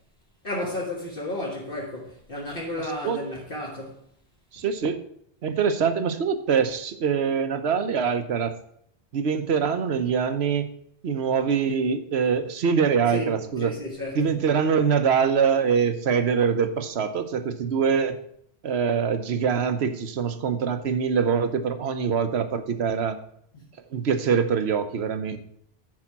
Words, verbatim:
È abbastanza fisiologico, ecco, è una regola secondo... del mercato. Sì, sì, è interessante, ma secondo te eh, Nadal e Alcaraz diventeranno negli anni i nuovi eh, Sinner e Alcaraz, sì, scusa, sì, sì, certo. diventeranno il Nadal e Federer del passato, cioè questi due eh, giganti che si sono scontrati mille volte, però ogni volta la partita era un piacere per gli occhi, veramente.